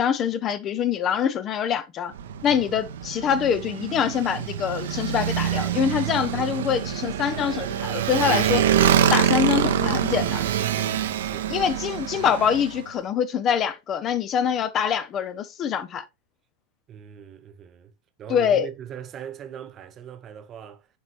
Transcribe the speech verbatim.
张神之牌，比如说你狼人手上有两张，那你的其他队友就一定要先把这个神之牌给打掉，因为他这样子他就会只剩三张神之牌了，对他来说打三张神之牌很简单。因为金金宝宝一局可能会存在两个，那你相当于要打两个人的四张牌。嗯嗯哼，然后对，三三三张牌，三张牌的话，